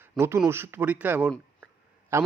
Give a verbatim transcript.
নতুন ওষুধ পরীক্ষা এবং